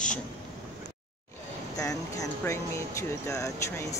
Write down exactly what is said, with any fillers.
Then can bring me to the train